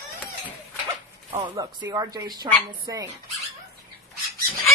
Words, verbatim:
Oh, look, see, R J's trying to sing.